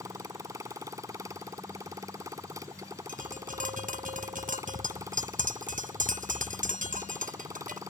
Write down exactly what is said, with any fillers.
(no speech)